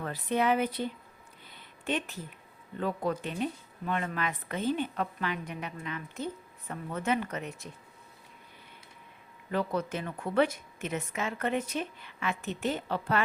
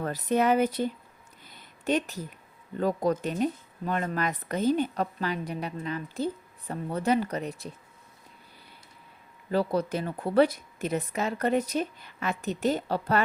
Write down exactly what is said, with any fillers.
વર્ષે આવે છે, તેથી લોકો તેને મળમાસ કહીને અપમાનજનક નામથી સંબોધન કરે છે. લોકો તેનો ખૂબ જ તિરસ્કાર કરે છે. આથી તે અફાળ